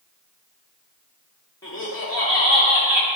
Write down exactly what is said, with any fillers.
(no speech)